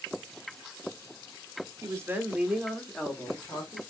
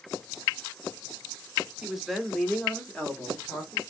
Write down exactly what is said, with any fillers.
He was then leaning on his elbow, talking